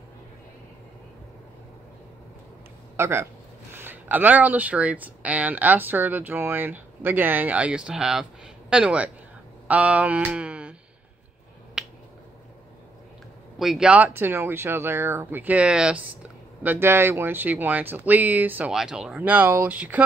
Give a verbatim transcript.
Okay. I met her on the streets and asked her to join the gang I used to have. Anyway, um, we got to know each other. We kissed the day when she wanted to leave, so I told her no, she couldn't.